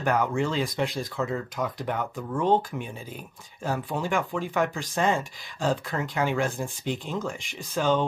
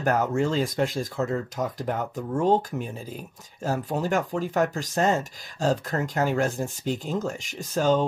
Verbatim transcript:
about, really, especially as Carter talked about, the rural community. Um, only about forty-five percent of Kern County residents speak English. So